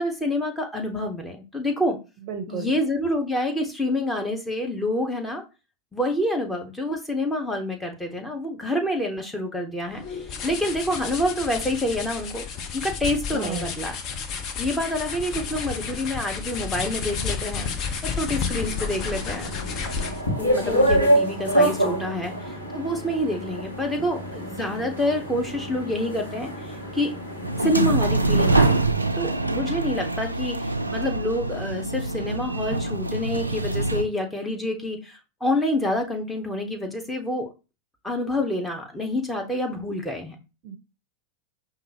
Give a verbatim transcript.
Cinema का अनुभव मिले। तो देखो, बिल्कुल। ये ज़रूर हो गया है कि स्ट्रीमिंग आने से लोग है ना, वही अनुभव जो वो सिनेमा हॉल में करते थे ना, वो घर में लेना शुरू कर दिया है। लेकिन देखो अनुभव तो वैसा ही चाहिए ना उनको, उनका टेस्ट तो नहीं हाँ, बदला। ये बात अलग है कि कुछ लोग मजबूरी में आज भी मोबाइल में देख लेते हैं, और छोटी स्क्रीन्स पे देख लेते हैं। मतलब उनकी अगर टीवी का साइज़ छोटा है, तो वो उसमें ही देख लेंगे। पर देखो, ज़्यादातर कोशिश लोग यही करते हैं कि सिनेमा वाली फीलिंग आए। तो मुझे नहीं लगता कि मतलब लोग अ, सिर्फ़ सिनेमा हॉल छूटने की वजह से, या कह लीजिए कि ऑनलाइन ज़्यादा कंटेंट होने की वजह से वो अनुभव लेना नहीं चाहते या भूल गए हैं।